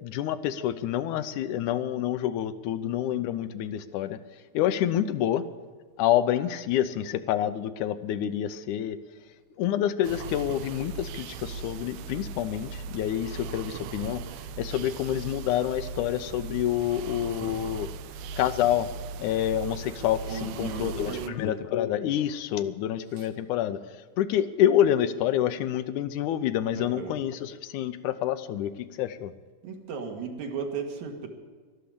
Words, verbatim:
de uma pessoa que não, assi- não, não jogou tudo, não lembra muito bem da história. Eu achei muito boa a obra em si, assim, separado do que ela deveria ser. Uma das coisas que eu ouvi muitas críticas sobre, principalmente, e aí isso eu quero ouvir sua opinião, é sobre como eles mudaram a história sobre o, o casal é, homossexual que se encontrou durante a primeira temporada. Isso, durante a primeira temporada. Porque eu olhando a história, eu achei muito bem desenvolvida, mas eu não Aham. conheço o suficiente pra falar sobre. O que que você achou? Então, me pegou até de surpresa.